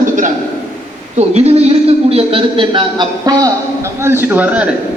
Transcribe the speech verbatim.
கொடுக்குறாங்க. ஸோ இதுல இருக்கக்கூடிய கருத்து என்ன? அப்பா சம்பாதிச்சுட்டு வர்றாரு,